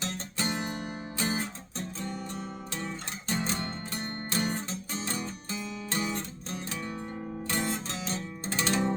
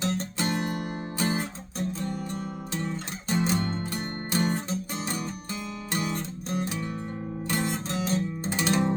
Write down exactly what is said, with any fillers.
(no speech)